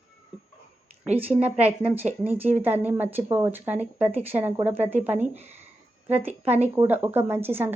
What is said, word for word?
ఈ చిన్న ప్రయత్నం చే నీ జీవితాన్ని మర్చిపోవచ్చు, కానీ ప్రతి క్షణం కూడా ప్రతి పని ప్రతి పని కూడా ఒక మంచి సంఘ